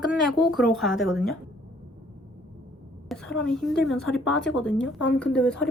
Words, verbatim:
끝내고 그러고 가야 되거든요. 사람이 힘들면 살이 빠지거든요. 난 근데 왜 살이